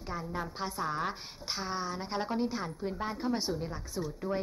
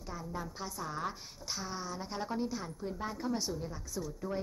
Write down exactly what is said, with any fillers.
การนำภาษาทานะคะแล้วก็นิทานพื้นบ้านเข้ามาสู่ในหลักสูตรด้วย